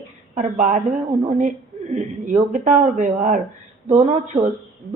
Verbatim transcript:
और बाद में उन्होंने योग्यता और व्यवहार दोनों